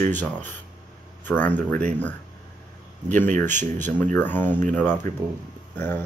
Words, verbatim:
shoes off, for I'm the Redeemer. Give me your shoes. And when you're at home, you know, a lot of people uh,